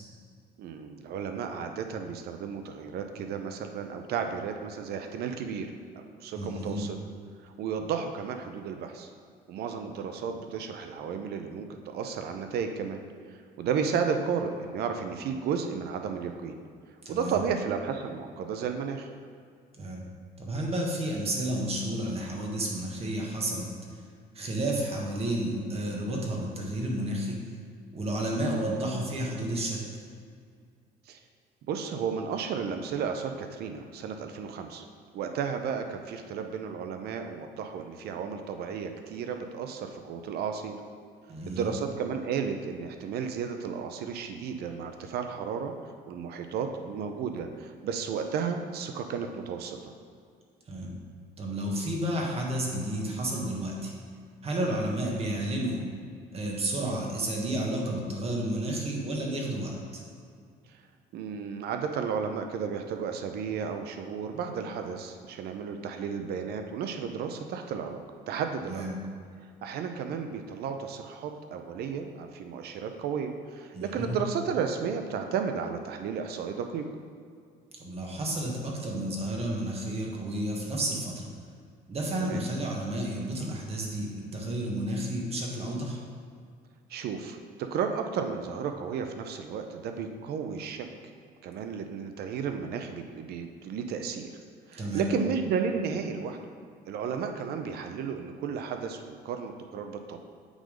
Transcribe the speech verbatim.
إمم، العلماء عادةً بيستخدموا تغييرات كده مثلًا أو تعبيرات مثلًا زي احتمال كبير أو ثقة اهم. متوسطة، ويوضحوا كمان حدود البحث، ومعظم الدراسات بتشرح العوامل اللي ممكن تأثر على النتائج كمان، وده بيساعد القارئ إنه يعرف إن في جزء من عدم اليقين، وده تمام. طبيعي في الأبحاث المعقدة زي المناخ. فعلًا. طب هل بقى في أمثلة مشهورة لحوادث مناخية حصلت خلاف حوالين آآ ربطها بالتغيير المناخي، والعلماء وضّحوا فيها حدود الشك؟ بُص، هو من أشهر الأمثلة إعصار كاترينا سنة ألفين وخمسة، وقتها بقى كان في اختلاف بين العلماء ووضحوا إن في عوامل طبيعية كتيرة بتأثر في قوة الأعاصير. اهم. الدراسات كمان قالت إن احتمال زيادة الأعاصير الشديدة مع ارتفاع الحرارة والمحيطات موجودة، بس وقتها الثقة كانت متوسطة. تمام. طب لو في بقى حدث جديد حصل دلوقتي، هل العلماء بيعلنوا آآ بسرعة إذا ليه علاقة بالتغير المناخي والّا بياخدوا وقت؟ مم، عادة العلماء كده بيحتاجوا أسابيع أو شهور بعد الحدث عشان يعملوا تحليل البيانات ونشر دراسة تحت العلاقة تحدد العلاقة. تمام. أحيانا كمان بيطلعوا تصريحات أولية عن في مؤشرات قوية، لكن اهم. الدراسات الرسمية بتعتمد على تحليل إحصائي دقيق. طب لو حصلت أكتر من ظاهرة مناخية قوية في نفس الفترة، ده فعلًا تمام. بيخلّي العلماء يربطوا الأحداث دي بالتغير المناخي بشكل أوضح؟ شوف، تكرار أكتر من ظاهرة قوية في نفس الوقت ده بيقوي الشك كمان، لأن التغيير المناخي بي بي ليه تأثير، لكن مش تمام. دليل نهائي لوحده. العلماء كمان بيحللوا إن كل حدث ويقارنوا التكرار بالطبع.